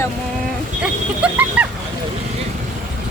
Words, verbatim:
mo.